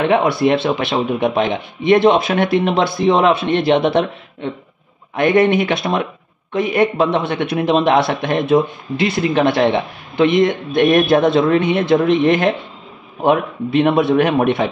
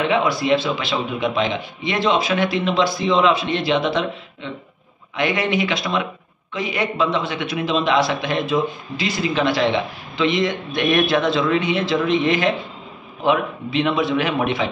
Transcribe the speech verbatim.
और C F से वो पैसा विड्रॉल कर पाएगा। ये जो ऑप्शन है तीन नंबर सी वाला ऑप्शन, ये ज़्यादातर आएगा ही नहीं। कस्टमर कोई एक बंदा हो सकता है, चुनिंदा बंदा आ सकता है जो डीसीडिंग करना चाहेगा, तो ये ये ज़्यादा ज़रूरी नहीं है। ज़रूरी ये है और बी नंबर जरूरी है मॉडिफाइड।